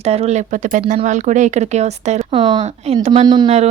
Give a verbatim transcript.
లేకపోతే పెద్దనాన్న వాళ్ళు కూడా ఇక్కడికి వస్తారు. ఎంతమంది ఉన్నారు